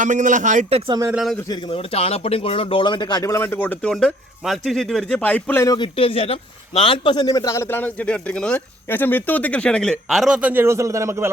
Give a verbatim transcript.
Farming എന്നുള്ള hi tech സംവിധാനത്തിലാണ് കൃഷി ചെയ്യുന്നത്. ഇവിടെ ചാണകപ്പൊടിയും കോഴികളും ഡോളമൈറ്റൊക്കെ അടിപൊളിയായിട്ട് കൊടുത്തുകൊണ്ട് മൾച്ചിങ് ഷീറ്റ് വിരിച്ച് പൈപ്പ് ലൈനൊക്കെ ഇട്ടതിന് ശേഷം നാൽപ്പത് സെന്റിമീറ്റർ അകലത്തിലാണ് ചെടി ഇട്ടിരിക്കുന്നത്. ഏകദേശം വിത്ത് കുത്തി കൃഷിയാണെങ്കിൽ അറുപത്തഞ്ച് എഴുപത് സ്ഥലത്ത് നമുക്ക്